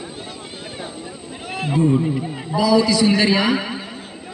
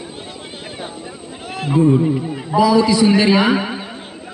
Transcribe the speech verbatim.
बहुत ही सुंदर यहाँ